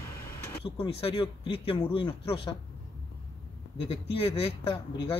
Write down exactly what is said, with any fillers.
Subcomisario Cristian Murúa y Nostroza, detectives de esta brigada